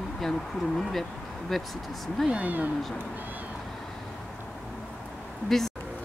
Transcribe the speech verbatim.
Yani kurumun web, web sitesinde yayınlanacak. Biz